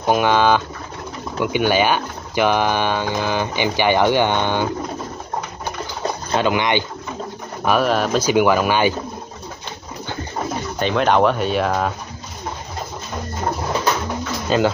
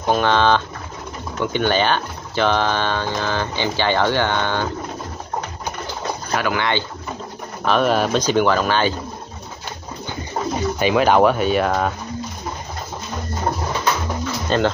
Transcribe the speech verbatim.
con uh, con kinh lẻ cho uh, em trai ở uh, ở Đồng Nai, ở uh, bến xe Biên Hòa Đồng Nai. Thì mới đầu thì uh, em